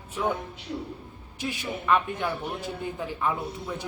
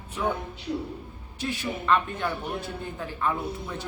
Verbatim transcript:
ဆိုတော့ကြည့်ရှုအားပေးကြတဲ့ဘောလုံးချင်းပြည်သားတွေအားလုံးအထူးပဲ